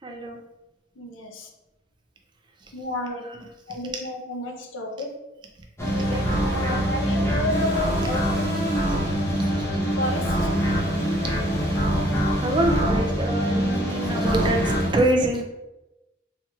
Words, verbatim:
Hello. Yes. Yeah, and we have the next topic. First, our knowledge uh, about the crazy.